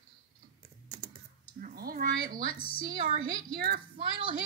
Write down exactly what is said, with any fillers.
All right, let's see our hit here. Final hit.